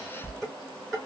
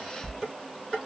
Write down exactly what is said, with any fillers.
(no speech)